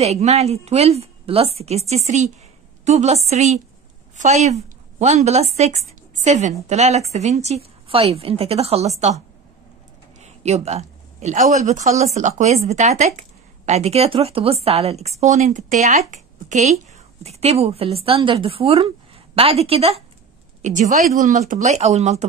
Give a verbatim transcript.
اجمع لي اتناشر بلس ستة وستين، اتنين بلس تلاتة خمسة، واحد بلس ستة سبعة، طلع لك خمسة وسبعين. انت كده خلصتها. يبقى الاول بتخلص الاقواس بتاعتك، بعد كده تروح تبص على الاكسبوننت بتاعك، اوكي، وتكتبه في الستاندرد فورم. بعد كده الديفايد والملتبلاي او الملتبلاي